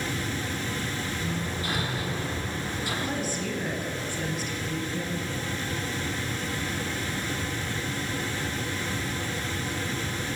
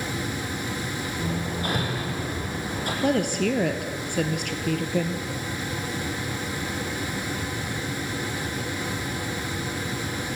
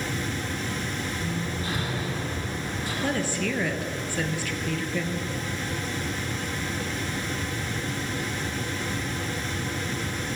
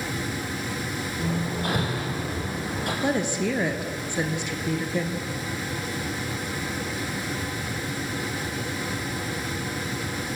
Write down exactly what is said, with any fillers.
Let us hear it, said Mister Peterkin.